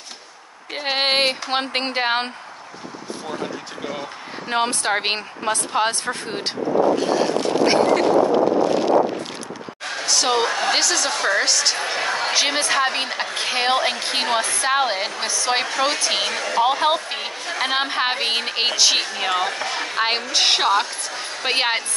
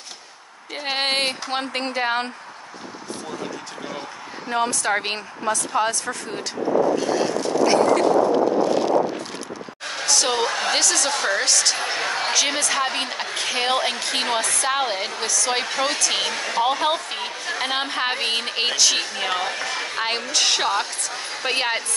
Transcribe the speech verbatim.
Yay, one thing down. four hundred to go. No, I'm starving. Must pause for food. So this is a first. Jim is having a kale and quinoa salad with soy protein, all healthy, and I'm having a cheat meal. I'm shocked, but yeah, it's